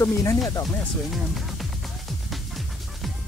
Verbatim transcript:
ก็มีนะเนี่ยดอกเนี่ยสวยงาม